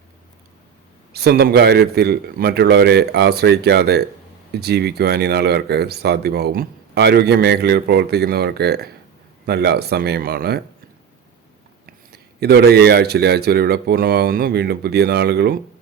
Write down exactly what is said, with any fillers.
സ്വന്തം കാര്യത്തിൽ മറ്റുള്ളവരെ ആശ്രയിക്കാതെ ജീവിക്കുവാൻ ഈ നാളുകാർക്ക് സാധ്യമാവും. ആരോഗ്യ മേഖലയിൽ പ്രവർത്തിക്കുന്നവർക്ക് നല്ല സമയമാണ്. ഇതോടെ ഈ ആഴ്ചയിലെ ആഴ്ച ഇവിടെ പൂർണ്ണമാകുന്നു. വീണ്ടും പുതിയ നാളുകളും